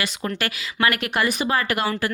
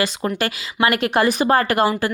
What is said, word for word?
చేసుకుంటే మనకి కలుసుబాటుగా ఉంటుంది.